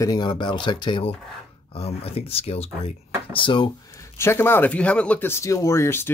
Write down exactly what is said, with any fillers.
fitting on a Battletech table. Um, I think the scale's great. So check them out. If you haven't looked at Steel Warrior Studio,